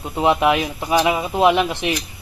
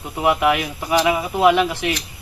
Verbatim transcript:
tutuwa tayo. Nakakatuwa lang kasi